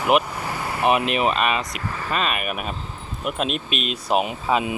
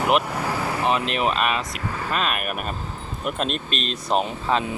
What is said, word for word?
รถ All New อาร์ สิบห้า กันนะครับรถคันนี้ปี สองพัน